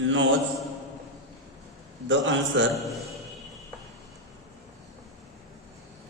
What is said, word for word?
knows the answer.